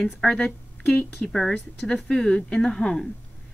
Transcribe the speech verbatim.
are the gatekeepers to the food in the home.